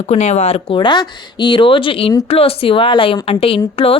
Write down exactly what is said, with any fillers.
అనుకునేవారు కూడా ఈరోజు ఇంట్లో శివాలయం అంటే ఇంట్లో